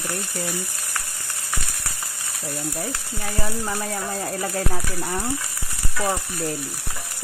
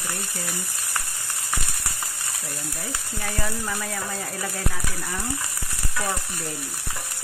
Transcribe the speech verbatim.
Dragon. So, ayan guys. Ngayon, mamaya-maya ilagay natin ang pork belly.